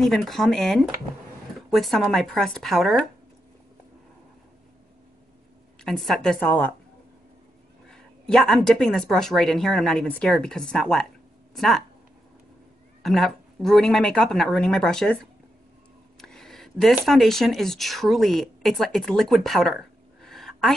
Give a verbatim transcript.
even come in with some of my pressed powder and set this all up. Yeah, I'm dipping this brush right in here and I'm not even scared because it's not wet. It's not. I'm not ruining my makeup. I'm not ruining my brushes. This foundation is truly, it's like, it's liquid powder. I